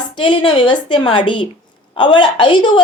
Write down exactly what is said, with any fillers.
ಹಾಸ್ಟೆಲಿನ ವ್ಯವಸ್ಥೆ ಮಾಡಿ ಅವಳ ಐದು